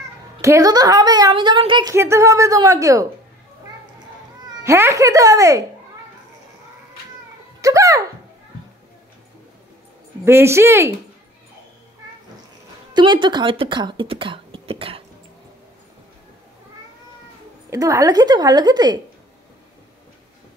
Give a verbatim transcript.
খেতে তো হবে, আমি যখন খাই খেতে হবে তোমাকেও। হ্যাঁ খেতে হবে। বেশি তুমি একটু খাও, একটু খাও, একটু খাও, একটু খাও। একটু ভালো খেতে, ভালো খেতে।